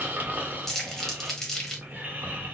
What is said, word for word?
(no speech)